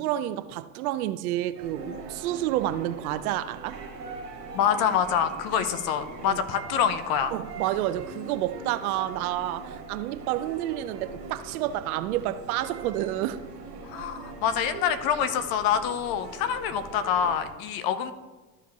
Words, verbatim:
팥두렁인가 밭두렁인지 그 옥수수로 만든 과자 알아? 맞아, 맞아. 그거 있었어. 맞아, 밭두렁일 어, 거야. 맞아, 맞아. 그거 먹다가 나 앞니빨 흔들리는데 그 딱 씹었다가 앞니빨 빠졌거든. 맞아, 옛날에 그런 거 있었어. 나도 캐러멜 먹다가 이 어금